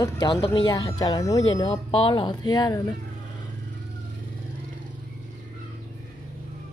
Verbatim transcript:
chọn tôm da cho là nó về nữa po lọ thế rồi nó